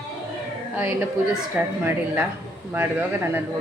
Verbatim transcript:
ಇನ್ನು ಪೂಜೆ ಸ್ಟಾರ್ಟ್ ಮಾಡಿಲ್ಲ, ಮಾಡಿದಾಗ ನಾನು